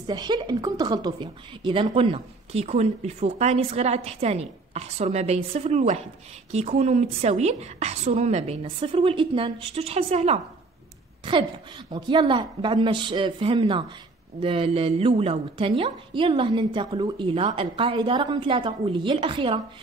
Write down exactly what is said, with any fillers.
مستحيل انكم تغلطوا فيها. اذا قلنا كيكون الفوقاني صغير على التحتاني احصر ما بين صفر والواحد، كيكونوا متساويين احصروا ما بين الصفر والاثنان. شفتوا شحال سهله؟ تري بيان. دونك يلا بعد ما فهمنا الاولى والثانيه يلا ننتقلوا الى القاعده رقم ثلاثة واللي هي الاخيره.